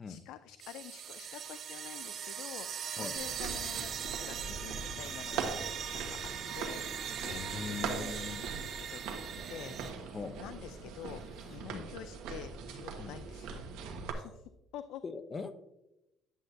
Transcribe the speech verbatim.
資格、あれに資格は必要ないんですけど、そういうためのやつが基準みたいなのがあって、なんですけど、日本教師って仕事ないんですよ。